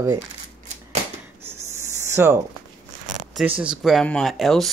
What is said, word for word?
it. So, this is Grandma Elsie.